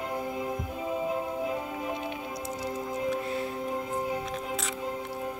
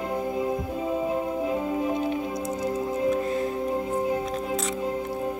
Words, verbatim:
(no speech)